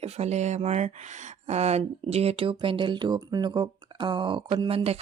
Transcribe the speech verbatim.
এফালে আমাৰ যিহেতু পেণ্ডেলটো আপোনালোকক অকণমান দেখা